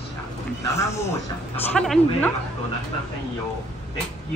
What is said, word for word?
車。なな号車。車両の乗った専用。